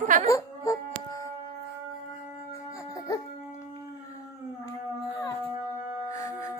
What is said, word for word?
看。